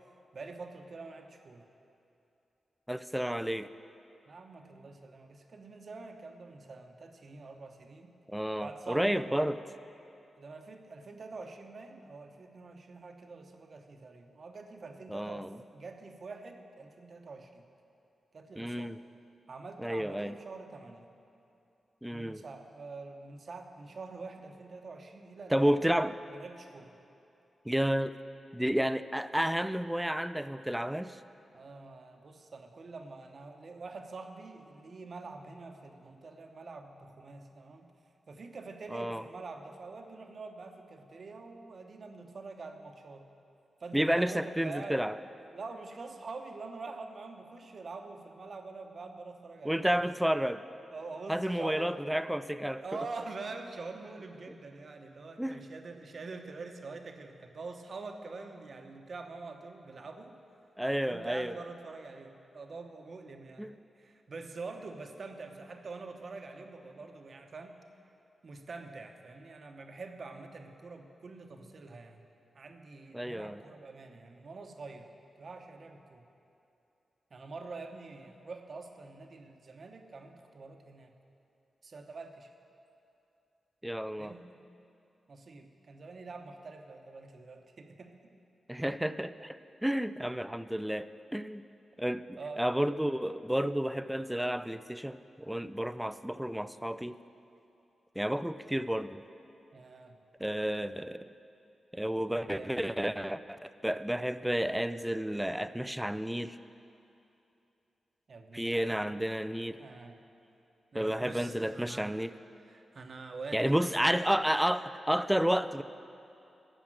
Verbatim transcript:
بقالي فترة كده ما لعبتش كورة. ألف سلام عليك. نعمك الله يسلمك، بس كان من زمان الكلام ده، من سنة من تلات سنين أو أربع سنين. اه بعد ثورة قريب برضه. ده من ألفين وتلاتة وعشرين باين أو ألفين واتنين وعشرين حاجة كده، الإصابة جات لي تقريبا. اه جات لي في ألفين وتلاتة، اه جات لي في واحد ألفين وتلاتة وعشرين جات لي الإصابة. امم عملت ايوه العملية في ايوه. شهر تمانية. ومن امم ساعة آه، من ساعة من شهر واحد ألفين وتلاتة وعشرين إلى طب الآن وبتلعب ما لعبتش كورة. يا دي يعني أ- اهم هواية عندك ما بتلعبهاش؟ انا بص، انا كل لما انا ليا واحد صاحبي ليه ملعب هنا في المنطقه، اللي هي ملعب خماسي تمام، ففي كافيتيريا في اه الملعب ده، فاوقات بنروح نقعد معاه في الكافيتيريا وادينا بنتفرج على الماتشات. فانت بيبقى نفسك متخيل تبقى تنزل قاعد. تلعب لا، ومش كده، صحابي اللي انا رايح اقعد معاهم بيخشوا يلعبوا في الملعب وانا ببقى قاعد بره اتفرج وانت عليهم. قاعد بتتفرج. هات ابص الموبايلات شعور. بتاعتكم وامسكها لكم. اه فاهم، شعور مؤلم جدا يعني، اللي هو انت مش قادر مش قادر تمارس هوايتك اللي بتحبها، واصحابك كمان يعني اللي بتلعب معاهم على طول بيلعبوا، ايوه وانت قاعد ايوه. بره تتفرج عليهم. الموضوع بيبقى مؤلم يعني. بس برضه بستمتع بصراحة، حتى وانا بتفرج عليهم ببقى برضه يعني فاهم، مستمتع فاهمني. انا بحب عامة الكورة بكل تفاصيلها يعني. عندي ملعب ايوه كورة بأمانة يعني، من وانا صغير كنت بعشق لعب الكورة. يعني مرة يا ابني رحت اصلا نادي الزمالك، عملت اختبارات هناك بس ما اتقبلتش. يا الله. فاهمني، نصيب، كان زماني لاعب محترف لو اتقبلت دلوقتي. يا عم الحمد لله. انا اه. برضو برضو بحب انزل العب بلاي ستيشن، وبروح مع بخرج مع اصحابي، يعني بخرج كتير برضو. آه. أه... وبحب ب- بحب انزل اتمشى على النيل. يا ابن في هنا اللعيبة. عندنا النيل، آه. لا فبحب بص، انزل اتمشى على انا النيل. انا اوقات يعني بص، عارف أ... أ... أ... اكتر وقت